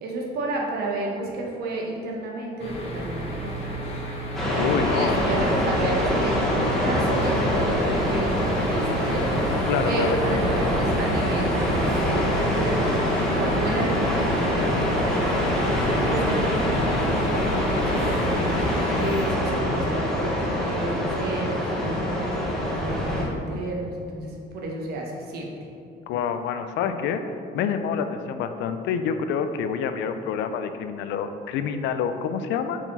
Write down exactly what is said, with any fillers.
Eso es para para ver, pues, qué fue internamente lo que pasó con tu mamá. Uy, Y no. después de pues saber que era cierto lo que lo que lo que decía, Claro. pero pues a nivel como familiar, pues él eh, sus hijos eran todos siervos, algunos eran clerdos, entonces por eso se hace siempre. Guau, bueno, ¿sabes qué? Me ha llamado la atención bastante y yo creo que voy a enviar un programa de criminalo criminalo ¿cómo se llama?